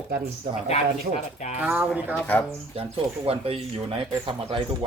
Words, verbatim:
กันกับอาจารย์โชคครับสวัสดีครับอาจารย์โชคทุกวันไปอยู่ไหนไปทำอะไรทุกวัน